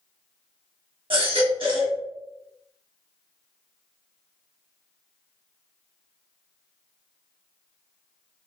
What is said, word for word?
(no speech)